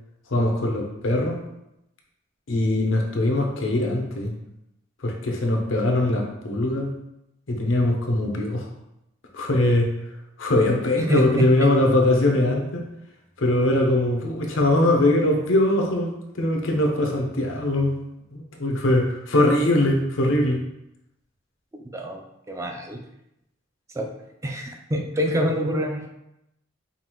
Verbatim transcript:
Jugamos con los perros y nos tuvimos que ir antes porque se nos pegaron las pulgas y teníamos como piojos. Fue, fue bien penca porque terminamos las vacaciones antes, pero era como, pucha mamá, me pegué los piojos, tenemos que irnos para Santiago. Uy, fue, fue horrible, fue horrible. No, qué mal. O sea, penca cuando ocurre